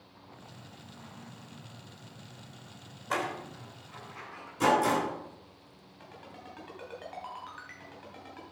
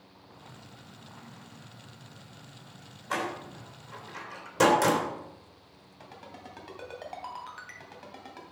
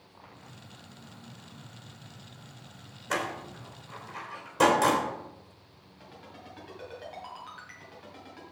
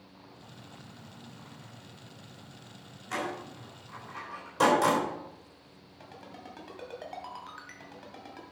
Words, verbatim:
(no speech)